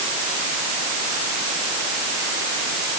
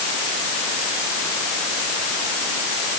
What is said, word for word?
(no speech)